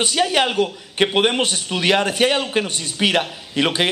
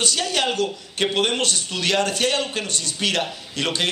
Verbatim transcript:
Si hay algo que podemos estudiar, si hay algo que nos inspira, y lo que